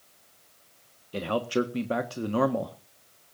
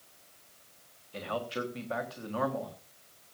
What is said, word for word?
It helped jerk me back to the normal.